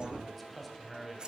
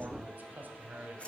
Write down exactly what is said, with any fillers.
It's customary